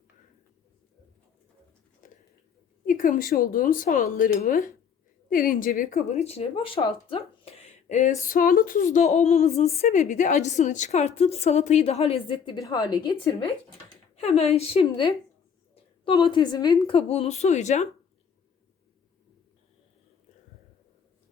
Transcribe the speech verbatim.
Yıkamış olduğum soğanlarımı derince bir kabın içine boşalttım. Ee, soğanı tuzda olmamızın sebebi de acısını çıkartıp salatayı daha lezzetli bir hale getirmek. Hemen şimdi domatesimin kabuğunu soyacağım.